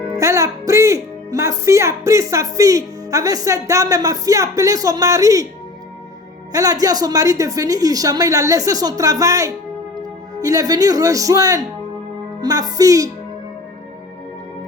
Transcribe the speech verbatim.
Elle a pris, ma fille a pris sa fille avec cette dame. Ma fille a appelé son mari. Elle a dit à son mari de venir urgemment. Il a laissé son travail. Il est venu rejoindre ma fille.